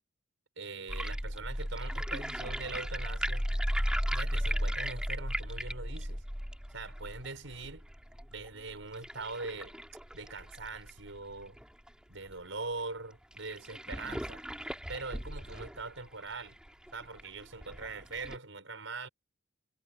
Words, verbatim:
eh, las personas que toman esta decisión de la eutanasia, fíjate, se encuentran enfermas, tú muy bien lo dices. O sea, pueden decidir desde un estado de, de cansancio, de dolor, de desesperanza, pero es como que un estado temporal, ¿sabes? Porque ellos se encuentran enfermos, se encuentran mal.